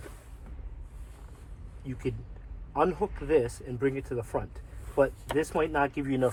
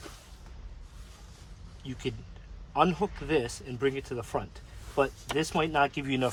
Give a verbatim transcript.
you could unhook this and bring it to the front, but this might not give you enough